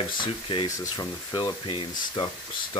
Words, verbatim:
Suitcases from the Philippines stuffed, stuffed